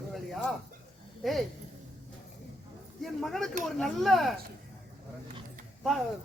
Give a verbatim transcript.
ஏய், என் மகனுக்கு ஒரு நல்ல